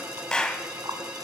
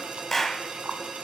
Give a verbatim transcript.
(no speech)